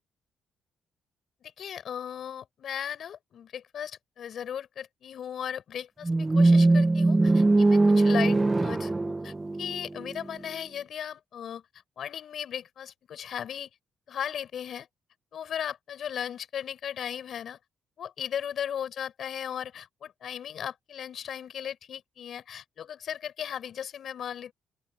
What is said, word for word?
देखिए अ, मैं ना ब्रेकफ़ास्ट अ, ज़रूर करती हूँ और ब्रेकफ़ास्ट में कोशिश करती हूँ कि मैं कुछ लाइट खा सकूँ। क्योंकि मेरा मानना है यदि आप अ, मॉर्निंग में ब्रेकफ़ास्ट में कुछ हैवी खा लेते हैं, तो फिर आपका जो लंच करने का टाइम है ना, वो इधर-उधर हो जाता है और वो टाइमिंग आपके लंच टाइम के लिए ठीक नहीं है। लोग अक्सर करके हैवी जैसे मैं मान लेती